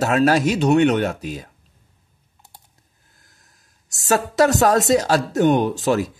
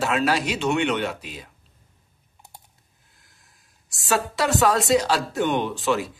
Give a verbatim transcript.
धारणा ही धूमिल हो जाती है। सत्तर साल से सॉरी